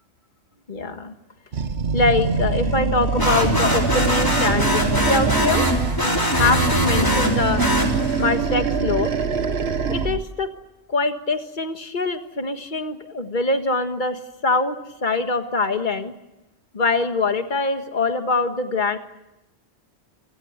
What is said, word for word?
Yeah. Like uh, if I talk about the opening candidly out here, have to mention the Marsex Law. It is the quite essential finishing village on the south side of the island, while Valletta is all about the grand